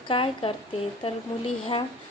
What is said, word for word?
काय करते तर मुली ह्या